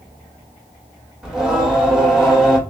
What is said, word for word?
(no speech)